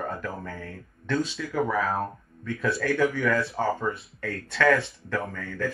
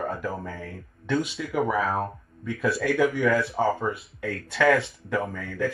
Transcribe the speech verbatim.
a domain, do stick around because A W S offers a test domain that